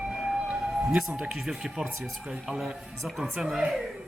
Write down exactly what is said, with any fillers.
Nie są to jakieś wielkie porcje, słuchaj, ale za tą cenę